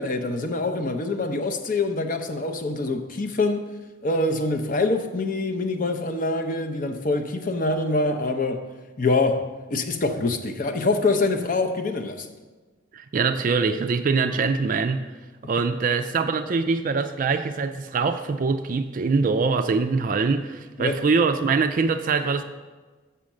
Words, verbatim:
Da sind wir auch immer, wir sind immer an die Ostsee und da gab es dann auch so unter so Kiefern äh, so eine Freiluft-Mini-Golfanlage, die dann voll Kiefernadeln war, aber ja, es ist doch lustig. Ich hoffe, du hast deine Frau auch gewinnen lassen. Ja, natürlich. Also ich bin ja ein Gentleman und äh, es ist aber natürlich nicht mehr das Gleiche, seit es Rauchverbot gibt, Indoor, also in den Hallen, weil ja. Früher, aus meiner Kinderzeit, war das